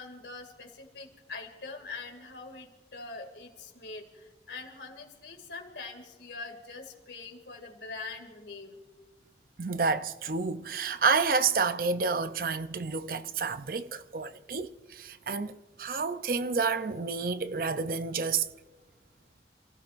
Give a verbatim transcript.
on the specific item and how it uh, it's made. And honestly, sometimes we are just paying for the brand name. That's true. I have started uh, trying to look at fabric quality and how things are made rather than just